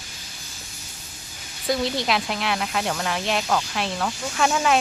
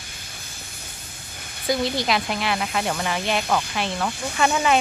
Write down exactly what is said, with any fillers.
ซึ่งวิธีการใช้งานนะคะเดี๋ยวมะนาวแยกออกให้เนาะลูกค้าท่านใด